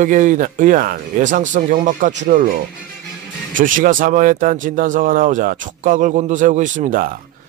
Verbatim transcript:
에 의한 외상성 경박과 출혈로 조씨가 사망했다는 진단서가 나오자 촉각을 곤두세우고 있습니다.